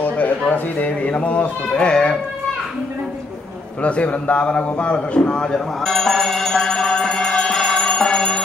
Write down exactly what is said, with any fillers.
तुलसी देवी नमोस्तुते तुलसी वृंदावन गोपाल कृष्णा जन्म